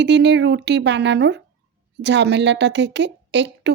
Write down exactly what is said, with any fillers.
দিনের রুটি বানানোর ঝামেলাটা থেকে একটু